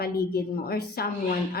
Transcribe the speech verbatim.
paligid mo or someone